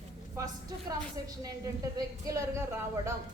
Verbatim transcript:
First క్రమశిక్షణ ఏంటంటే రెగ్యులర్గా రావడం.